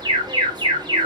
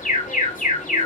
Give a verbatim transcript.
(no speech)